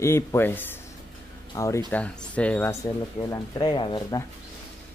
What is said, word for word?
Y pues ahorita se va a hacer lo que es la entrega, ¿verdad?